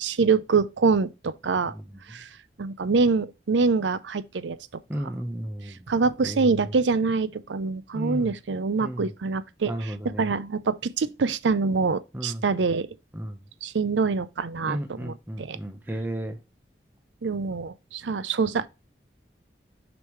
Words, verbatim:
シルクコーンとか、なんか綿、綿が入ってるやつとうん。うか、ん。化学繊維だけじゃないとかの買うんですけど、うまくいかなくて、なるほどだからね。やっぱピチッとしたのもうん。下でうん。しんどいのかうん。なと思っうん。うん。うて、ん。へえ。でもさ、素材、